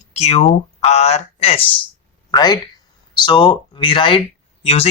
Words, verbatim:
Q R S, right? So we write using